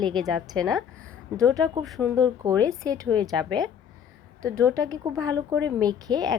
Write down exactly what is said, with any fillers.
লেগে যাচ্ছে না, ডোটা খুব সুন্দর করে সেট হয়ে যাবে। তো ডোটাকে খুব ভালো করে মেখে